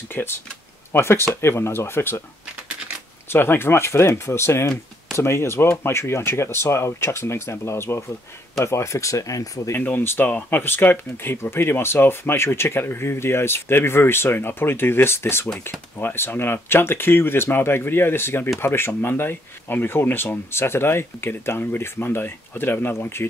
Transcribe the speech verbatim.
kits. I fix it. Everyone knows I fix it. So thank you very much for them for sending them to me as well. Make sure you go and check out the site. I'll chuck some links down below as well for both iFixit and for the Endon Star microscope. I'm going to keep repeating myself. Make sure you check out the review videos. They'll be very soon. I'll probably do this this week. Alright, so I'm going to jump the queue with this mailbag video. This is going to be published on Monday. I'm recording this on Saturday. Get it done and ready for Monday. I did have another one queued